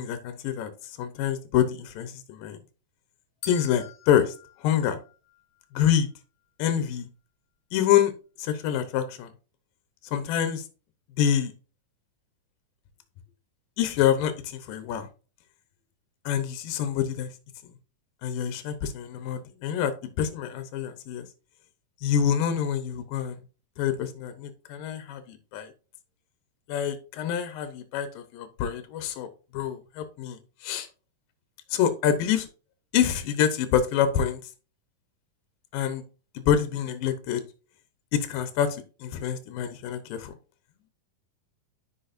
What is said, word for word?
I can say that sometimes the body influences the mind. Things like thirst, hunger, greed, envy, even sexual attraction. Sometimes they, if you have not eaten for a while and you see somebody that's eating and you're a shy person on a normal day, and you know that the person might answer you and say yes, you will not know when you will go and tell the person that, Nick, can I have a bite? Like, can I have a bite of your bread? What's up, bro? Help me. So I believe if you get to a particular point and the body is being neglected, it can start to influence the mind if you're not careful.